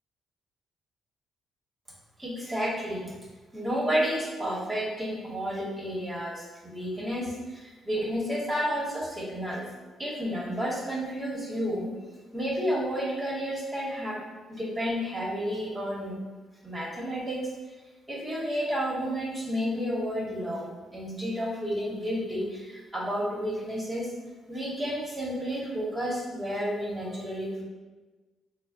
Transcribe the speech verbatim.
Exactly. Nobody is perfect in all areas. Weakness weaknesses are also signals. If numbers confuse you, maybe avoid careers that have depend heavily on mathematics. If you hate arguments, maybe avoid law. Instead of feeling guilty about weaknesses, we can simply focus where we naturally